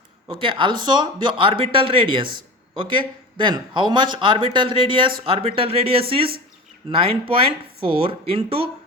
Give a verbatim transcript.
Okay, also the orbital radius. Okay, then how much orbital radius? Orbital radius is nine point four into